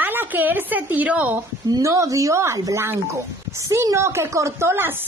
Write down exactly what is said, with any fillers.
A la que él se tiró no dio al blanco, sino que cortó las